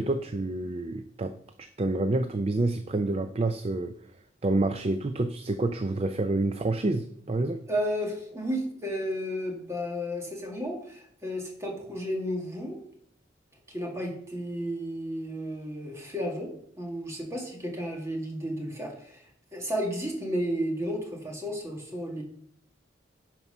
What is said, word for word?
Toi, tu t'as- tu t'aimerais bien que ton business il prenne de la place euh, dans le marché et tout. Toi, tu sais quoi, tu voudrais faire une franchise, par exemple? Euh, oui, euh, bah, sincèrement, euh, c'est un projet nouveau qui n'a pas été euh, fait avant, ou je ne sais pas si quelqu'un avait l'idée de le faire. Ça existe, mais d'une autre façon, ce sont les